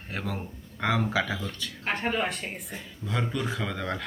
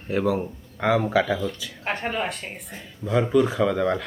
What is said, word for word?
এবং আম কাটা হচ্ছে, কাঁঠালও আসে গেছে, ভরপুর খাওয়া দাওয়া।